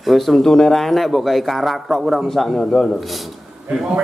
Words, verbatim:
Wis untune ra enek mbok gawe karak tok ora mesakne ndol.